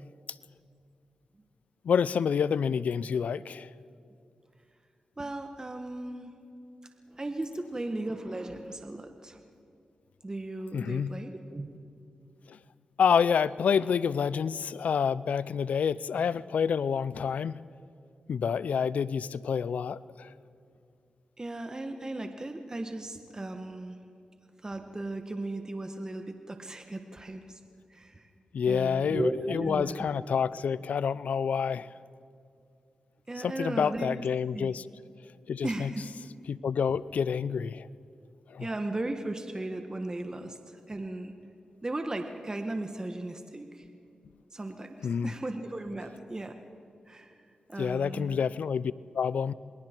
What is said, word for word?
What are some of the other mini games you like? Well, um, I used to play League of Legends a lot. Do you do you play it? Oh yeah, I played League of Legends uh, back in the day. It's I haven't played in a long time, but yeah, I did used to play a lot. Yeah, I, I liked it. I just um, thought the community was a little bit toxic at times. Yeah, it, And it was kind of toxic. I don't know why. yeah, I Something don't know. about that They, game just it just makes people go get angry. I don't- yeah, I'm very frustrated when they lost, and they were like kind of misogynistic sometimes Mm. when they were mad. Yeah. Yeah, that can Um, definitely be a problem.